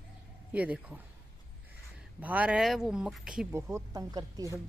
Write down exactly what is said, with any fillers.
ये देखो बाहर है वो मक्खी बहुत तंग करती है